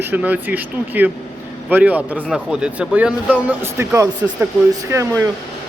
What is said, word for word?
На оцій штуці варіатор знаходиться, бо я недавно стикався з такою схемою.